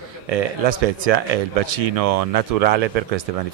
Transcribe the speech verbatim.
Eh, La Spezia è il bacino naturale per queste manifestazioni.